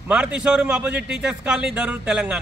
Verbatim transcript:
Maruti showroom opposite teachers colony, Darur, Telangana.